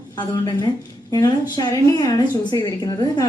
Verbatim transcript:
അതുകൊണ്ട് തന്നെ ഞങ്ങൾ ശരണ്യയാണ് ചൂസ് ചെയ്തിരിക്കുന്നത്.